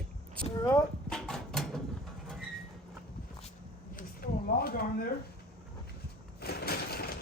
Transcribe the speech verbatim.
her up. Let's throw a log on there.